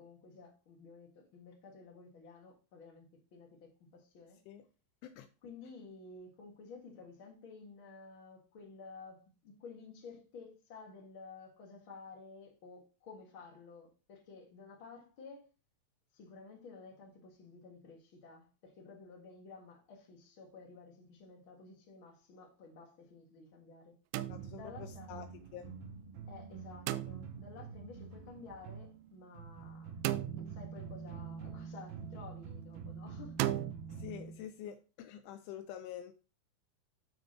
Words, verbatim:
comunque sia, come abbiamo detto, il mercato del lavoro italiano fa veramente pena, pietà e compassione. Sì. Quindi comunque sia ti trovi sempre in, eh, quel- in quell'incertezza del cosa fare o come farlo, perché da una parte sicuramente non hai tante possibilità di crescita, perché proprio l'organigramma è fisso, puoi arrivare semplicemente alla posizione massima, poi basta, è finito, devi cambiare. Esatto, sono proprio Dall'altra, statiche. eh, esatto, dall'altra invece puoi cambiare, ma non sai poi cosa, cosa ti trovi dopo, no? Sì, sì, sì, assolutamente.